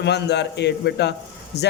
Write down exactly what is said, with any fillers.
ईमानदार एट बेटा